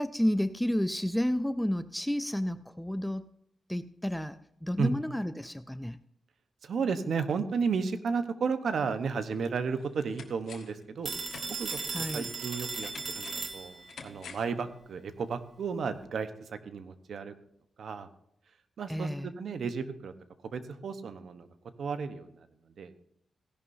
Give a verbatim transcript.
たちにできる自然保護の小さな行動って言ったら、どんなものうん。があるでしょうかね？そうですね、本当に身近なところからね、始められることでいいと思うんですけど、僕がここ最はい。近よくやってるのだと、あの、マイバッグ、エコバッグを、まあ、外出先に持ち歩くとか、まあ、えそうするとえ、ね、レジ袋とか個別包装のものが断れるようになるので、